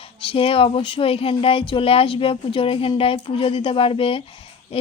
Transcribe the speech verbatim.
সে অবশ্যই এখানটায় চলে আসবে, পুজোর এখানটায় পুজো দিতে পারবে।